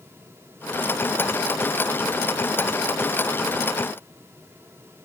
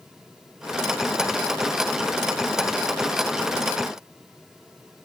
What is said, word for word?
(no speech)